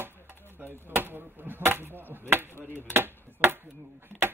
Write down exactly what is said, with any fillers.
Tá, então, agora eu tô no final. Vem, faria, vem.